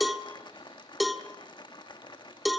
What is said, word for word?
(no speech)